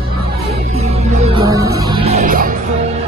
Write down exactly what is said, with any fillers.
(no speech)